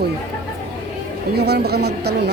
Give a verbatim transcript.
Hindi ko parang baka magtalon na.